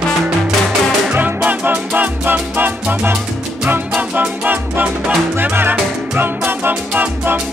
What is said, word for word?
Rum bum bum bum bum bum bum bum. Rum bum bum bum bum bum. Rum bum bum bum bum.